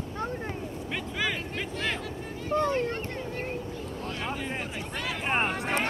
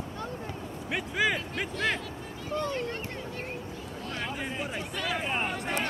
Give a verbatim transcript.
Mit weh, mit weh!